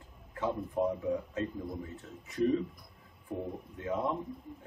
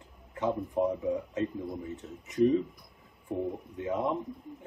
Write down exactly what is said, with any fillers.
carbon fibre eight millimeter tube for the arm.